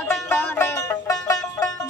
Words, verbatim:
করে